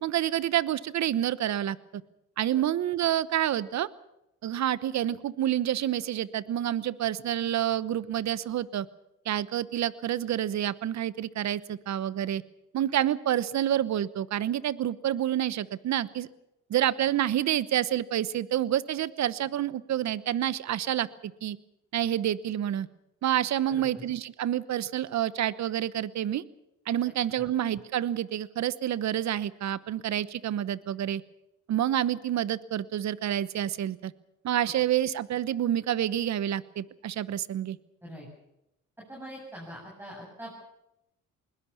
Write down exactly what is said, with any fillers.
मग कधी-कधी त्या गोष्टीकडे इग्नोर करावं लागतं आणि मग अ, काय होतं हां, ठीक आहे आणि खूप मुलींचे असे मेसेज येतात. मग आमचे पर्सनल अ, ग्रुपमध्ये असं होतं, की "अगं, तिला खरंच गरज आहे. आपण काहीतरी करायचं का?" वगैरे. मग ते आम्ही पर्सनलवर बोलतो. कारण की त्या ग्रुपवर बोलू नाही शकत ना, की जर आपल्याला नाही द्यायचे असेल पैसे, तर उगाच त्याच्यावर चर्चा करून उपयोग नाही. त्यांना अशी आशा लागते, की नाही हे देतील म्हणून. मग अशा मग बरोबर. मैत्रिणीशी आम्ही पर्सनल चॅट वगैरे करते मी आणि मग अच्छा. त्यांच्याकडून माहिती काढून घेते, की खरंच तिला गरज आहे का? आपण करायची का मदत वगैरे? मग आम्ही ती मदत करतो जर करायची असेल तर. मग अशा वेळेस आपल्याला ती भूमिका वेगळी घ्यावी लागते अशा प्रसंगी. राइट. आता मला एक सांगा, आता आता